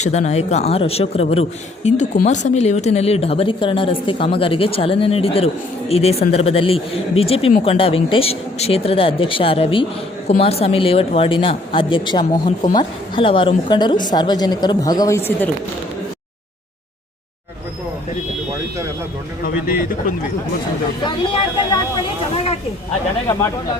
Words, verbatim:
ಪಕ್ಷದ ನಾಯಕ ಆರ್ ಅಶೋಕ್ ರವರು ಇಂದು ಕುಮಾರಸ್ವಾಮಿ ಲೇಔಟಿನಲ್ಲಿ ಡಾಬರೀಕರಣ ರಸ್ತೆ ಕಾಮಗಾರಿಗೆ ಚಾಲನೆ ನೀಡಿದರು. ಇದೇ ಸಂದರ್ಭದಲ್ಲಿ ಬಿಜೆಪಿ ಮುಖಂಡ ವೆಂಕಟೇಶ್, ಕ್ಷೇತ್ರದ ಅಧ್ಯಕ್ಷ ರವಿ, ಕುಮಾರಸ್ವಾಮಿ ಲೇಔಟ್ ವಾರ್ಡಿನ ಅಧ್ಯಕ್ಷ ಮೋಹನ್ ಕುಮಾರ್, ಹಲವಾರು ಮುಖಂಡರು, ಸಾರ್ವಜನಿಕರು ಭಾಗವಹಿಸಿದರು.